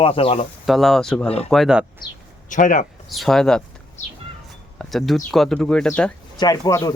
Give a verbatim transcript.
আছে ভালো, তলাও আছে ভালো। কয় দাঁত? ছয় দাঁত। ছয় দাঁত। আচ্ছা, দুধ কতটুকু এটাতে? চার পোয়া দুধ।